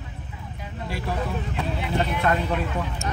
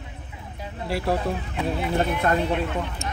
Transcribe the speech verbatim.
Dito ito, nilagang saging ko rito.